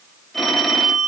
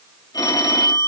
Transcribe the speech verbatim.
(no speech)